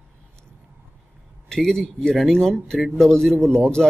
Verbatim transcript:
ठीक है जी। ये running on three to double zero वो लॉग्स आ